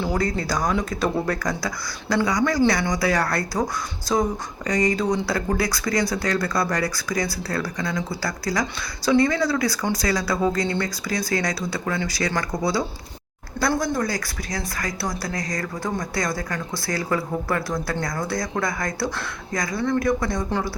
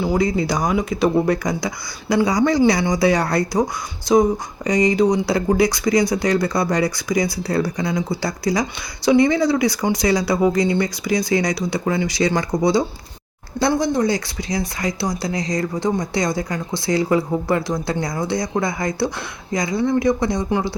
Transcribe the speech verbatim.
ನೋಡಿ ನಿಧಾನಕ್ಕೆ ತೊಗೋಬೇಕಂತ ನನಗೆ ಆಮೇಲೆ ಜ್ಞಾನೋದಯ ಆಯಿತು. ಸೊ ಇದು ಒಂಥರ ಗುಡ್ ಎಕ್ಸ್ಪೀರಿಯೆನ್ಸ್ ಅಂತ ಹೇಳಬೇಕಾ ಬ್ಯಾಡ್ ಎಕ್ಸ್ಪೀರಿಯೆನ್ಸ್ ಅಂತ ಹೇಳಬೇಕಾ ನನಗೆ ಗೊತ್ತಾಗ್ತಿಲ್ಲ. ಸೊ ನೀವೇನಾದರೂ ಡಿಸ್ಕೌಂಟ್ ಸೇಲ್ ಅಂತ ಹೋಗಿ ನಿಮ್ಮ ಎಕ್ಸ್ಪೀರಿಯೆನ್ಸ್ ಏನಾಯಿತು ಅಂತ ಕೂಡ ನೀವು ಶೇರ್ ಮಾಡ್ಕೋಬೋದು. ನನಗೊಂದು ಒಳ್ಳೆ ಎಕ್ಸ್ಪೀರಿಯೆನ್ಸ್ ಆಯಿತು ಅಂತಲೇ ಹೇಳ್ಬೋದು. ಮತ್ತು ಯಾವುದೇ ಕಾರಣಕ್ಕೂ ಸೇಲ್ಗಳಿಗೆ ಹೋಗಬಾರ್ದು ಅಂತ ಜ್ಞಾನೋದಯ ಕೂಡ ಆಯಿತು. ಯಾರೆಲ್ಲ ವಿಡಿಯೋ ಕೊನೆವರೆಗೂ ನೋಡಿದ್ರು